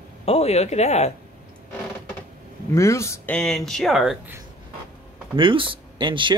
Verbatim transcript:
Oh, look at that. Moose and shark. Moose and shark.